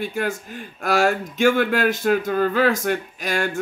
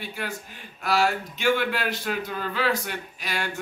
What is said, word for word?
because uh, Gilbert managed to, to reverse it, and